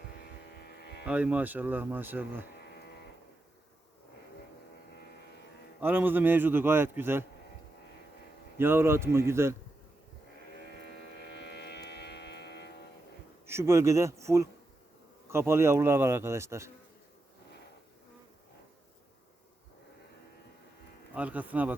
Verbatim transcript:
Ay maşallah maşallah. Aramızda mevcudu gayet güzel. Yavru atımı güzel. Şu bölgede full kapalı yavrular var arkadaşlar. Arkasına bak.